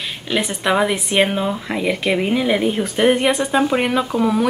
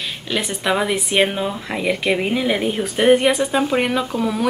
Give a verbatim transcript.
Les estaba diciendo ayer que vine, le dije, ustedes ya se están poniendo como muy